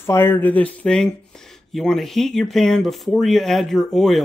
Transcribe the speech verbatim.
fire to this thing. You want to heat your pan before you add your oil.